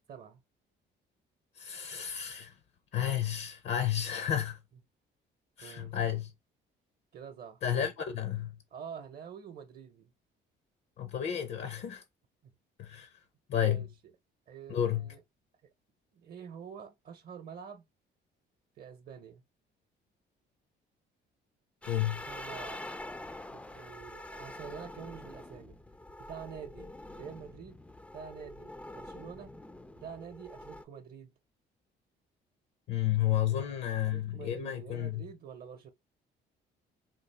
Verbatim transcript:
سبعة. عايش عايش. ماشي. عايش. كده صح. تهلاوي ولا؟ اه، اهلاوي ومدريدي. طبيعي تبقى. طيب. ماشي. دورك. آه، ايه هو اشهر ملعب في اسبانيا؟ مم. اشهر ملعب. يعني هسألك كمان مش بالاسامي. بتاع نادي ريال مدريد، بتاع نادي برشلونة، بتاع نادي اتلتيكو مدريد. مم. هو أظن آه، اتلتيكو يا إما مدريد، ريال يكون. مدريد ولا برشلونة؟